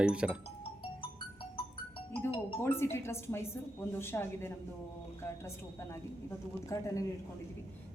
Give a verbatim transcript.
ವಿಚಾರ ಇದು gold city trust Mysuru ಒಂದು ವರ್ಷ ಆಗಿದೆ ನಮ್ಮದು ಟ್ರಸ್ಟ್ ಓಪನ್ ಆಗಿ. ಇವತ್ತು ಉದ್ಘಾಟನೆ ಇಟ್ಕೊಂಡಿದ್ದೀವಿ.